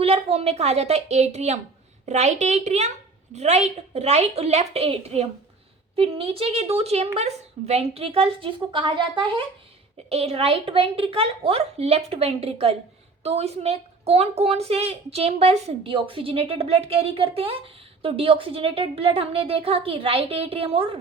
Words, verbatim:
Rectangular form में कहा जाता है atrium, right atrium, right right left atrium. फिर नीचे के दो चेम्बर्स वेंट्रिकल्स, जिसको कहा जाता है राइट वेंट्रिकल और लेफ्ट वेंट्रिकल। तो इसमें कौन कौन से चेम्बर्स डीऑक्सीजनेटेड ब्लड कैरी करते हैं? तो डीऑक्सीजनेटेड ब्लड हमने देखा कि राइट एट्रियम और